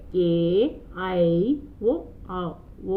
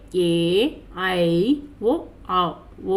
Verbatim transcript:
A I O ఔ